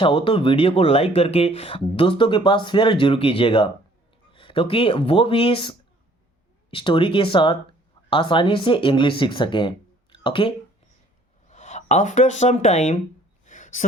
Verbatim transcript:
हो तो वीडियो को लाइक करके दोस्तों के पास शेयर जरूर कीजिएगा, क्योंकि वो भी इस स्टोरी के साथ आसानी से इंग्लिश सीख सकें। Okay, after some time